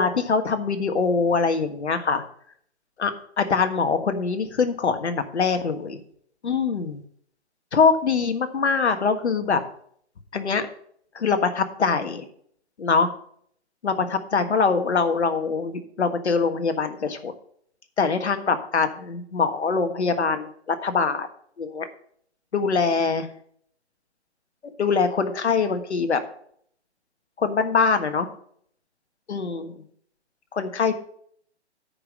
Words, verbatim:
ที่เขาทำวิดีโออะไรอย่างเงี้ยค่ะอ่ะอาจารย์หมอคนนี้นี่ขึ้นก่อนอันดับแรกเลยอืมโชคดีมากๆแล้วคือแบบ อันเนี้ยคือเราประทับใจเนาะเราประทับใจเพราะเราเราเราเรามาเจอโรงพยาบาลเอกชนแต่ในทางกลับกันหมอโรงพยาบาลรัฐบาลอย่างเงี้ย ดูแล ดูแลคนไข้บางทีแบบ คนบ้านๆอ่ะเนาะอืม คนไข้